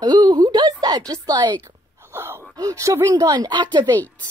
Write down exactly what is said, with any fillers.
Ooh, who does that? Just like, hello, Sharingan, activate.